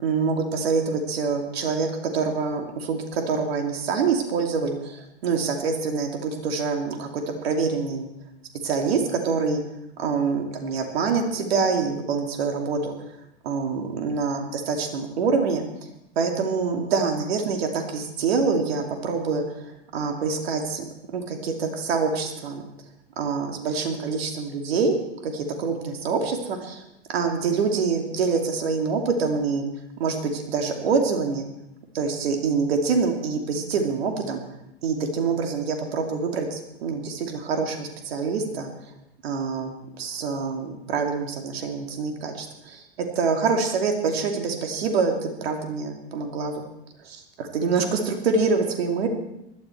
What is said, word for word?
М, могут посоветовать, э, человека, которого услуги которого они сами использовали. Ну и, соответственно, это будет уже, м, какой-то проверенный специалист, который, ам, там не обманет тебя и выполнит свою работу, ам, на достаточном уровне. Поэтому да, наверное, я так и сделаю. Я попробую, а, поискать, ну, какие-то к сообщества, а, с большим количеством людей, какие-то крупные сообщества, а, где люди делятся своим опытом и, может быть, даже отзывами, то есть и негативным, и позитивным опытом. И таким образом я попробую выбрать, ну, действительно хорошего специалиста, а, с правильным соотношением цены и качества. Это хороший совет. Большое тебе спасибо. Ты правда мне помогла вот как-то немножко структурировать свои мысли.